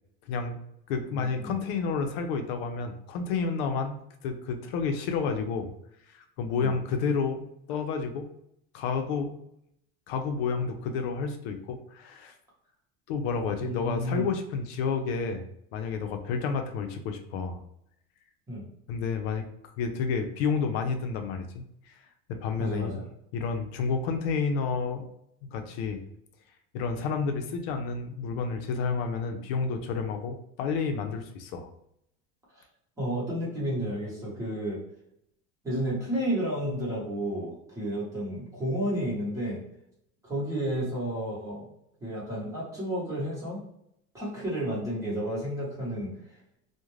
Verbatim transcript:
그냥 그 만약에 컨테이너를 살고 있다고 하면 컨테이너만 그, 그 트럭에 실어가지고 그 모양 그대로 떠가지고 가구 가구 모양도 그대로 할 수도 있고, 또 뭐라고 하지? 너가 살고 음, 싶은 지역에 만약에 너가 별장 같은 걸 짓고 싶어. 음, 근데 만약 그게 되게 비용도 많이 든단 말이지. 근데 맞아, 반면에 맞아. 이런 중고 컨테이너 같이 이런 사람들이 쓰지 않는 물건을 재사용하면은 비용도 저렴하고 빨리 만들 수 있어. 어, 어떤 느낌인지 알겠어. 그, 예전에 플레이그라운드라고 그 어떤 공원이 있는데, 거기에서 그 약간 아트웍을 해서 파크를 만든 게 너가 생각하는